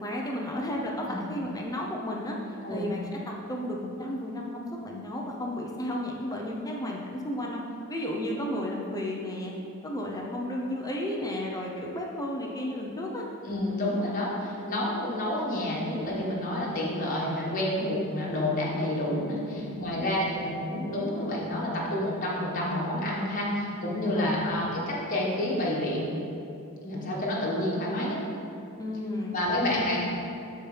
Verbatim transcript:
Ngoài ra cho mình hỏi thêm là có phải khi mà bạn nấu một mình á, thì bạn sẽ tập trung được một trăm phần trăm công suất bạn nấu và không bị sao nhãng bởi những cái hoàn cảnh xung quanh hông? Ví dụ như có người làm phiền nè, có người làm không được như ý nè, rồi kiểu bếp hư này kia như lần trước á. Ừm, đúng rồi đó. Nấu nấu ở nhà thì tại như mình nói á, tiện lợi nè, quen thuộc nè, đồ đạc đầy đủ nè. Ngoài ra thì mình cũng đúng như bạn nói là tập trung một trăm phần trăm vào món ăn ha, cũng như là, ờ, cái cách trang trí bày biện làm sao cho nó tự nhiên, thoải mái nhất. Ừm, Và cái bạn này